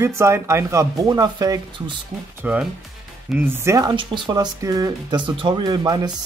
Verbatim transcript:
wird sein ein Rabona Fake to Scoop Turn. Ein sehr anspruchsvoller Skill. Das Tutorial meines